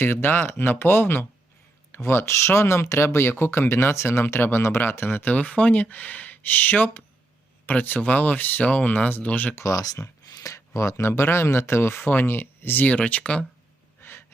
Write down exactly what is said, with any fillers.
завжди наповну. От, що нам треба, яку комбінацію нам треба набрати на телефоні, щоб працювало все у нас дуже класно. От, набираємо на телефоні зірочка.